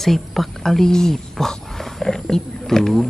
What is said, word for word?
sepak Ali. Wah, itu